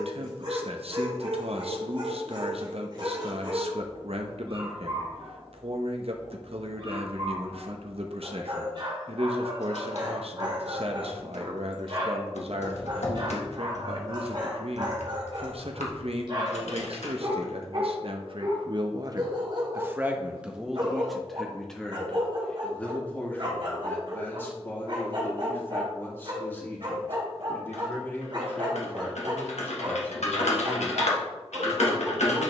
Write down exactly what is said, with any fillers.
tempest that seemed to toss loose stars about the sky swept round about him, pouring up the pillared avenue in front of the procession. It is, of course, impossible to satisfy a rather strong desire for food and drink by moving a dream from such a dream as one wakes thirsty and must now drink real water. A fragment of old Egypt had returned, a little portion of that vast body of belief that once was Egypt, in determining the trend of our human response to the unseen. It was the beginning